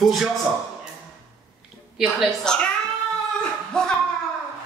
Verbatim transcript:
Pulls your ass up. You're closer. Ah!